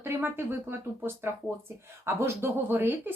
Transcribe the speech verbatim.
отримати виплату по страховці, або ж договоритись